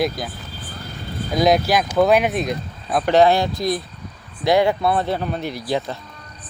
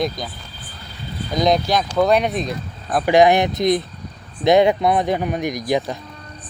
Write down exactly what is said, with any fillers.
ક્યાં એટલે ક્યાં ખોવાઈ નથી ગઈ. આપણે અહીંયાથી ડાયરેક્ટ મામાદેવના મંદિરે ગયા હતા.